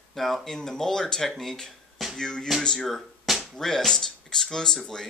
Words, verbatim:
Now, in the molar technique, you use your wrist exclusively